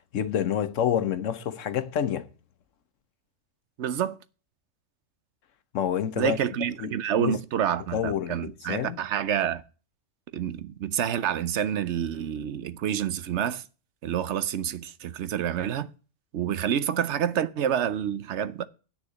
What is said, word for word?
يبدأ ان هو يطور من نفسه في حاجات تانية. بالظبط. ما هو انت زي بقى كالكوليتر كده، اول ما بالنسبة اخترعت مثلا لتطور كان الانسان. ساعتها حاجه بتسهل على الانسان الايكويشنز في الماث، اللي هو خلاص يمسك الكالكوليتر يعملها، وبيخليه يفكر في حاجات تانية بقى، الحاجات بقى